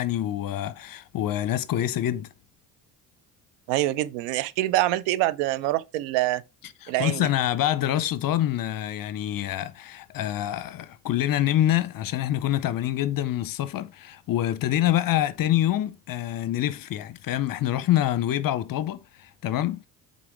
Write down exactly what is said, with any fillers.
يعني و... وناس كويسة جدا. ايوه جدا، احكي لي بقى عملت ايه بعد ما رحت ال- العين بص، دي. انا بعد راس شيطان آه، يعني آه، آه، كلنا نمنا عشان احنا كنا تعبانين جدا من السفر. وابتدينا بقى تاني يوم آه، نلف، يعني فاهم، احنا رحنا نويبع وطابة. تمام.